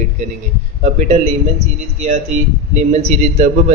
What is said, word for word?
करेंगे। अब बेटा लेमन सीरीज़ क्या थी, लेमन सीरीज़ तब